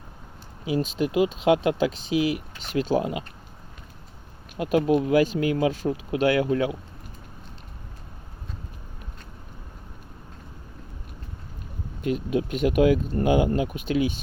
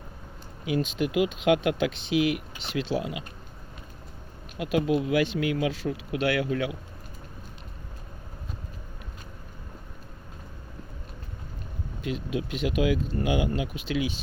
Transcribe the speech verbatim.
Інститут, хата, таксі, Світлана. Ото був весь мій маршрут, куди я гуляв. Після того, як на, на Кустеліссі.